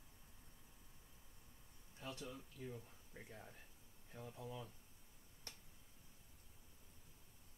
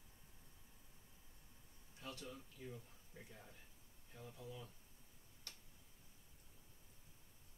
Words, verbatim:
Hail to you, great God. Hail Apollon.